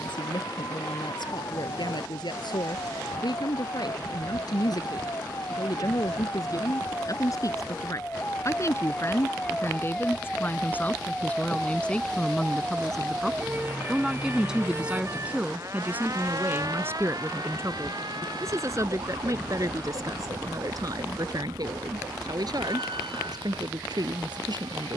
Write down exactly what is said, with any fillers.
significantly on that spot where again it was yet sore. We come to fight, and not musically. Until the general whoop is given, nothing speaks but the right. I thank you, friend, returned David, supplying himself with his royal namesake from among the pebbles of the brook. Though not given to the desire to kill, had you sent me away, my spirit would have been troubled. This is a subject that might better be discussed at another time, returned David. Shall we charge? Sprinkled with trees in sufficient numbers